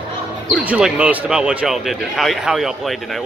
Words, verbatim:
What did you like most about what y'all did? How how y'all played tonight?